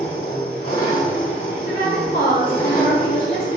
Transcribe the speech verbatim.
To be honest, Paul, some of our biggest risks